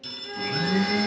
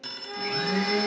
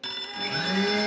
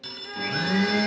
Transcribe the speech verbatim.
(no speech)